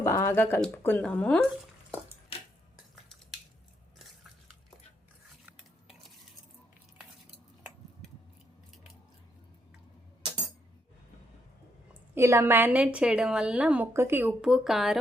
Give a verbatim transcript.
బాగా కలుపుకుందాము. ఇలా మ్యారినేట్ చేయడం వలన ముక్కకి ఉప్పు కారం